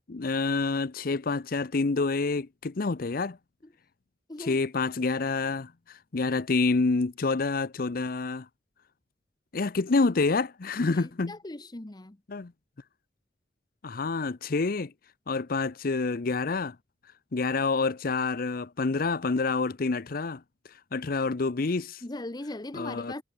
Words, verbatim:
अ, छः पाँच चार तीन दो एक कितने होते हैं यार? छः पाँच ग्यारह, ग्यारह तीन चौदह, चौदह। यार कितने होते हैं ये यार? क्या क्वेश्चन है? हाँ, छः और पाँच ग्यारह, ग्यारह और चार पंद्रह, पंद्रह और तीन अठारह, अठारह और दो बीस। जल्दी जल्दी, तुम्हारे और पास